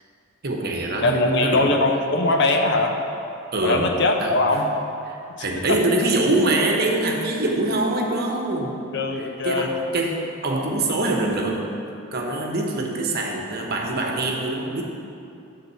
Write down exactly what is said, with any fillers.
Cái bộ này nó Là một ngàn đô cho con con má bé hả? Rồi nó Ừ, chết rồi đó. ông. Thì ý tôi lấy ví dụ mà, đang làm ví dụ thôi bro. Cái Ok. cái ông trúng số là được được. Con nó lít lên cái sàn ờ, bài như bài em luôn biết.